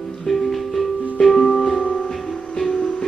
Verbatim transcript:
(no speech)